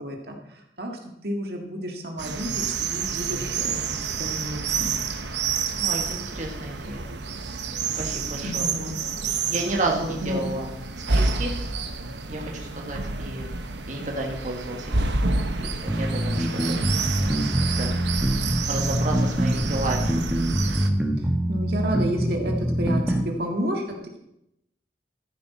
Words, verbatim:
это, так что ты уже будешь сама видеть и будешь э, поменяться. Ой, это интересная идея. Спасибо большое. Мгм. Я ни разу не Мгм. делала списки, я хочу сказать, и я никогда не пользовалась этим методом, чтобы как-то разобраться с моими делами. Ну, я рада, если этот вариант тебе поможет.